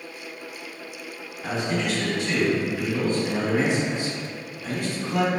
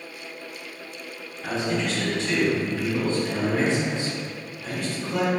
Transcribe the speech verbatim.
I was interested too in beetles and other insects. I used to collect